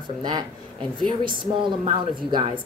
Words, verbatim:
from that. And very small amount of you guys